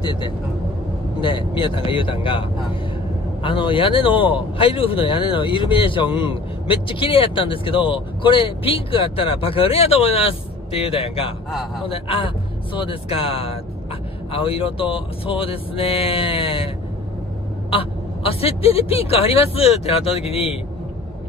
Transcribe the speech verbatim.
ってて、うん、で宮田が言うたんが、うん、あの屋根のハイルーフの屋根のイルミネーションめっちゃ綺麗やったんですけど、これピンクやったらバカ売れやと思いますって言うたやんか。ああほんで、あそうですか、あ青色とそうですね、ああ設定でピンクありますってなった時に、